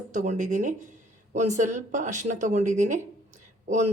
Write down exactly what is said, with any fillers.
ತೊಗೊಂಡಿದ್ದೀನಿ, ಒಂದು ಸ್ವಲ್ಪ ಅರಿಶಿನ ತೊಗೊಂಡಿದ್ದೀನಿ, ಒಂದು